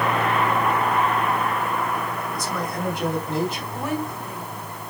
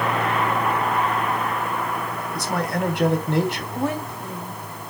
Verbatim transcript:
It's my energetic nature. What?